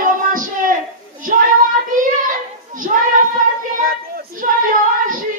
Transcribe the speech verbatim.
Yo marché, joyeux habillé, joyeux servi, joyeux agi.